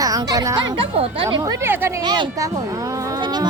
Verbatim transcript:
Ang kanang gamot. Ano pwede ka niya kahon.